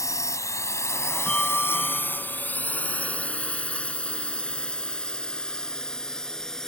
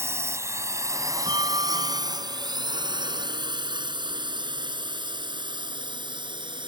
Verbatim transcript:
(no speech)